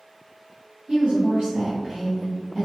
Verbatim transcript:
He was a horseback payman